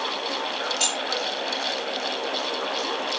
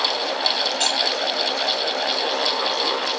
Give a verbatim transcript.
(no speech)